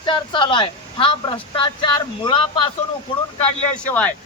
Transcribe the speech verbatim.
भ्रष्टाचार चालू आहे. हा भ्रष्टाचार मुळापासून उखडून काढल्याशिवाय